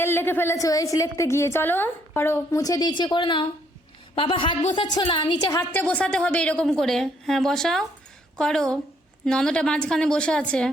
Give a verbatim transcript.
তেল লেগে ফেলেছো এইচ লিখতে গিয়ে। চলো করো, মুছে দিয়েছি, করে নাও। বাবা হাত বসাচ্ছ না, নিচে হাতটা বসাতে হবে এরকম করে। হ্যাঁ বসাও, করো। ননদটা মাঝখানে বসে আছে।